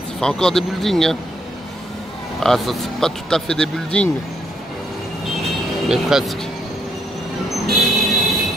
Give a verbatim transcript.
Ça fait encore des buildings, hein. Ah, ça c'est pas tout à fait des buildings, mais presque.